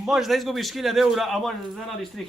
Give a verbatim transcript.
Možeš da izgubiš hiljadu eura, a možeš da zaradiš tri